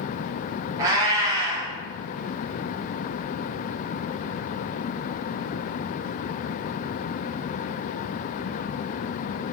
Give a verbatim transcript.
(no speech)